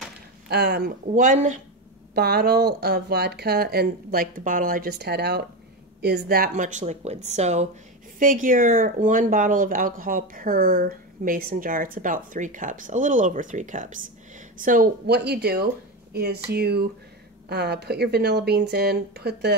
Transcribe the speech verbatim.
Um, one bottle of vodka, and like the bottle I just had out, is that much liquid. So figure one bottle of alcohol per mason jar. It's about three cups, a little over three cups. So what you do is you uh, put your vanilla beans in, put the